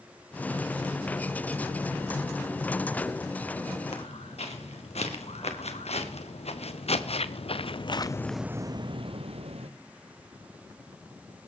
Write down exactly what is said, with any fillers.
(no speech)